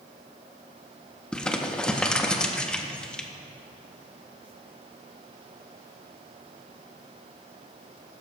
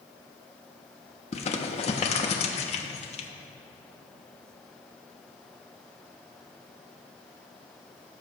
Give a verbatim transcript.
(no speech)